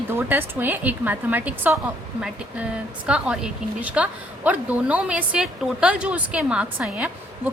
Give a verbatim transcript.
दो टेस्ट हुए, एक मैथमेटिक्स का और एक इंग्लिश का, और दोनों में से टोटल जो उसके मार्क्स आए हैं वो